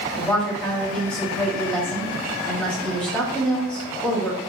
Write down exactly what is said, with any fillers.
The water power being so greatly lessened, and must either stop the mills or work